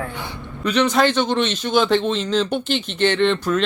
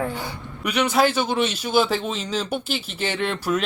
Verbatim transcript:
요즘 사회적으로 이슈가 되고 있는 뽑기 기계를 불량